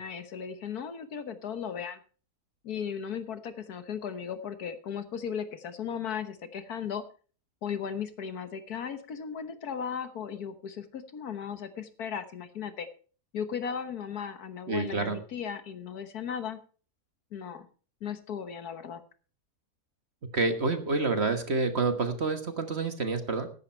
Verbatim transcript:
a eso, le dije: "No, yo quiero que todos lo vean, y no me importa que se enojen conmigo, porque, ¿cómo es posible que sea su mamá y se esté quejando?". O igual mis primas de que: "Ay, es que es un buen de trabajo", y yo: "Pues es que es tu mamá, o sea, ¿qué esperas?". Imagínate, yo cuidaba a mi mamá, a mi Sí, abuela y a mi claro. tía y no decía nada. No, no estuvo bien, la verdad. Okey. Oye oye, la verdad es que cuando pasó todo esto, ¿cuántos años tenías, perdón?